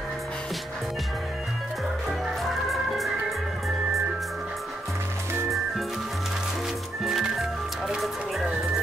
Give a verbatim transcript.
What are the tomatoes?